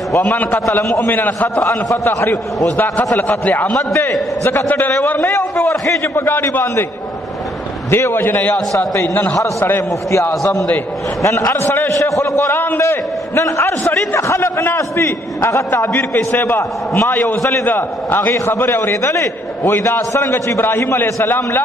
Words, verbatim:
ومن قتل مؤمنا خطأ فتحرير اوس دا قتل قتل عمد دی ځکه ته ډرایور نه یو په ورخیږي په ګاډي باندې دی وجنه یاد ساتي نن هر سړی مفتی اعظم دی نن هر سړی شیخ القرآن دی نن هر سړی ته خلق ناستی هغه تعبیر کوي صاحب ما یو ځل دا هغه خبره اوریدلې وای دا څنګه چې ابراهیم علیه السلام